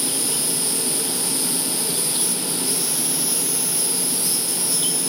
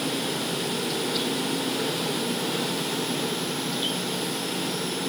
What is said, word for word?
(no speech)